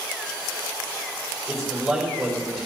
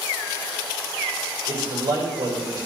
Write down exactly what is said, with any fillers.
It's the lifeblood of the